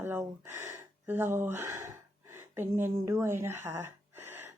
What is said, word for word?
เราเราเป็นเมนด้วยนะคะ